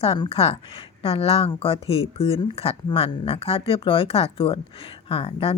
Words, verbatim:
สันค่ะด้านล่างก็เทพื้นขัดมันนะคะเรียบร้อยค่ะส่วนด้าน